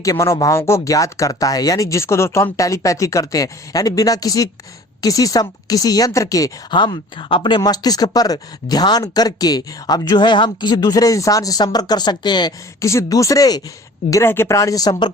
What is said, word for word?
के मनोभावों को ज्ञात करता है, यानी जिसको दोस्तों हम टेलीपैथी करते हैं, यानी बिना किसी किसी सम, किसी यंत्र के हम अपने मस्तिष्क पर ध्यान करके अब जो है हम किसी दूसरे इंसान से संपर्क कर सकते हैं, किसी दूसरे ग्रह के प्राणी से संपर्क